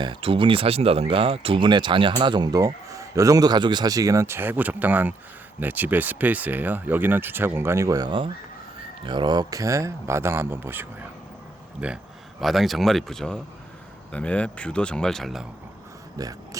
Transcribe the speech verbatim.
두 분이 사신다든가 두 분의 자녀 하나 정도, 요 정도 가족이 사시기에는 최고 적당한 네, 집의 스페이스예요. 여기는 주차 공간이고요. 이렇게 마당 한번 보시고요. 네, 마당이 정말 이쁘죠. 그다음에 뷰도 정말 잘 나오고. 네,